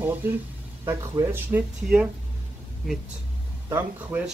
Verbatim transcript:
oder der Querschnitt hier mit dem Querschnitt